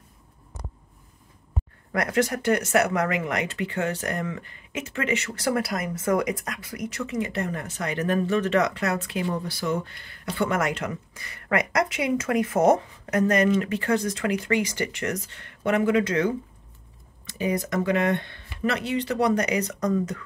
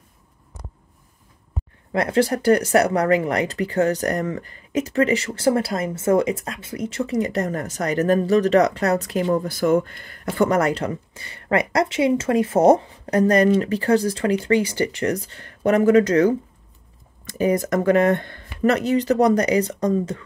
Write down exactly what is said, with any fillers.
Right, I've just had to set up my ring light because um, it's British summertime, so it's absolutely chucking it down outside, and then a load of dark clouds came over, so I've put my light on. Right, I've chained twenty-four, and then because there's twenty-three stitches, what I'm going to do is I'm going to not use the one that is on the